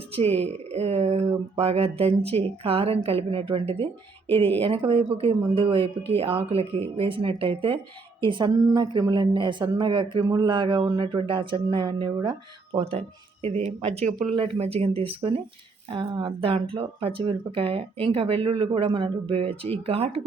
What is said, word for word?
చి బాగా దంచి కారం కలిపినటువంటిది. ఇది వెనక వైపుకి ముందు వైపుకి ఆకులకి వేసినట్టయితే ఈ సన్న క్రిములన్నీ సన్నగా క్రిముల్లాగా ఉన్నటువంటి ఆ చిన్నవన్నీ కూడా పోతాయి. ఇది మజ్జిగ పుల్లటి మజ్జిగను తీసుకొని దాంట్లో పచ్చిమిరపకాయ ఇంకా వెల్లుల్లి కూడా మనం రుబ్బేయచ్చు. ఈ ఘాటు